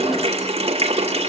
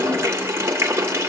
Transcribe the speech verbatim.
(no speech)